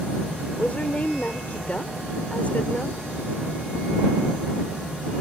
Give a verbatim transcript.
Was her name Mariquita? asked Edna.